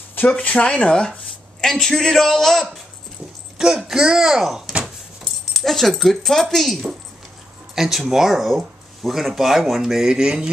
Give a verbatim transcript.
took China and chewed it all up. Good girl. That's a good puppy. And tomorrow, we're going to buy one made in